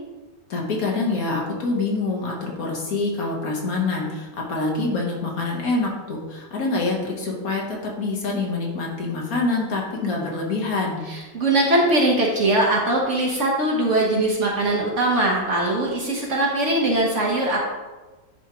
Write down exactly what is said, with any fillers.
Tapi kadang ya aku tuh bingung atur porsi kalau prasmanan, apalagi banyak makanan enak tuh. Ada nggak ya trik supaya tetap bisa nih menikmati makanan tapi nggak berlebihan? Gunakan piring kecil atau pilih satu dua jenis makanan utama, lalu isi setengah piring dengan sayur